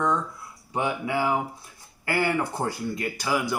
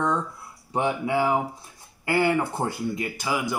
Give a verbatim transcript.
but now, and of course you can get tons of